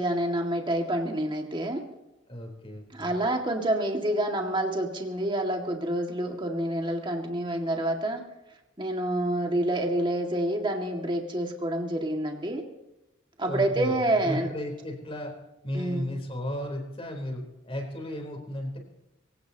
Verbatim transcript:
అని నమ్మే టైప్ అండి నేనైతే. అలా కొంచెం ఈజీగా నమ్మాల్సి వచ్చింది. అలా కొద్ది రోజులు కొన్ని నెలలు కంటిన్యూ అయిన తర్వాత నేను రియలై రియలైజ్ అయ్యి దాన్ని బ్రేక్ చేసుకోవడం జరిగిందండి. అప్పుడైతే ఇట్లా మీ మీ స్వభావరీత్యా మీరు యాక్చువల్‌గా ఏమవుతుందంటే